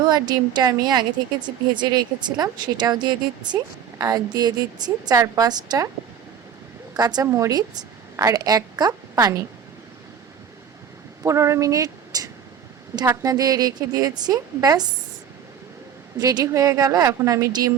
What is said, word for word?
আর ডিমটা আমি আগে থেকে ভেজে রেখেছিলাম সেটাও দিয়ে দিচ্ছি। আর দিয়ে দিচ্ছি চার পাঁচটা কাঁচা মরিচ আর এক কাপ পানি। পনেরো মিনিট ঢাকনা দিয়ে রেখে দিয়েছি, ব্যাস রেডি হয়ে গেল। এখন আমি ডিম